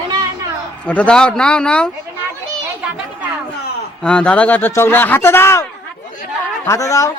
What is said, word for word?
ওটা দাও, নাও নাও। হ্যাঁ দাদাকে একটা চকলেট হাতে দাও, হাতে দাও।